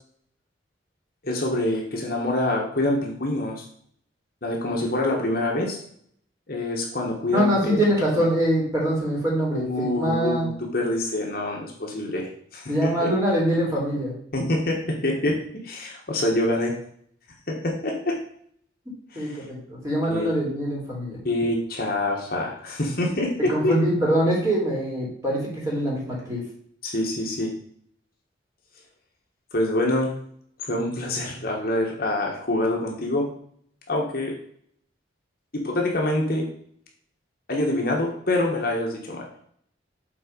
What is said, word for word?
es sobre que se enamora, cuidan pingüinos. La de Como si fuera la primera vez, es cuando No, cuidan, no, sí tienes eh razón, eh, perdón, se me fue el nombre. Se Uh, llama tú perdiste, no, no es posible. se llama Luna de miel en familia. O sea, yo gané. Sí, correcto. Se llama Luna Qué de miel en familia. qué chafa. Te confundí, perdón, es que me parece que sale la misma actriz. Sí, sí, sí. Pues bueno, fue un placer haber ah, jugado contigo, aunque hipotéticamente haya adivinado, pero me la hayas dicho mal.